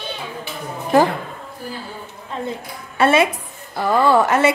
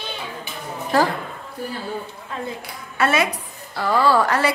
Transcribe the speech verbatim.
ฮะชื่ออย่างลูกอเล็กอเล็กซ์อ๋ออเล็ก